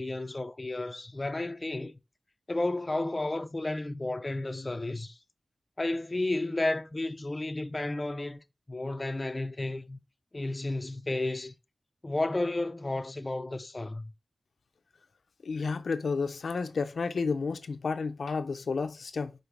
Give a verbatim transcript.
millions of years. When I think about how powerful and important the sun is, I feel that we truly depend on it more than anything else in space. What are your thoughts about the sun? Yeah, Pritha, the sun is definitely the most important part of the solar system.